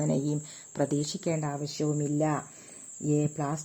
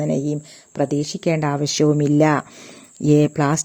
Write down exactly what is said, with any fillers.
പ്രതീക്ഷിക്കേണ്ട ആവശ്യവുമില്ല. A plastic